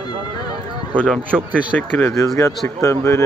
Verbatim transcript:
Hocam çok teşekkür ediyoruz. Gerçekten böyle